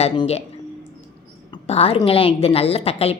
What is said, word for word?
பாருங்களேன், இது நல்ல தக்காளி